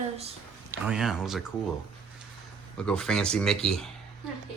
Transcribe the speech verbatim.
Oh yeah, those are cool. We'll go fancy Mickey.